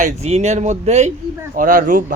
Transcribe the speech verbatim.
জিনের মধ্যেই ওরা রূপ